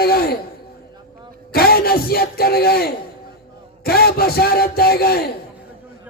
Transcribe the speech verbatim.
गए, काय नसीहत कर गए, काय बशारत दे गए,